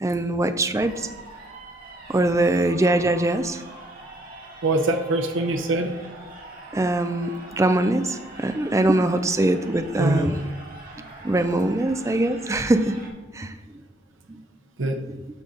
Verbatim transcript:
and White Stripes, or the Yeah Yeah Yeahs. What was that first one you said? Um, Ramones. I, I don't know how to say it with um, Mm-hmm. Ramones, I guess. But